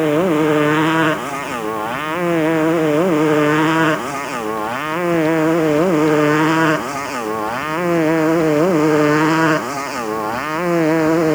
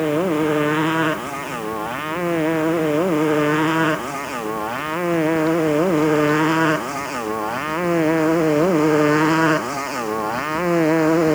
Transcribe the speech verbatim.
(no speech)